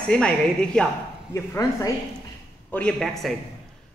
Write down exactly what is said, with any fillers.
Same आएगा। ये देखिए आप, ये फ्रंट साइड और ये बैक साइड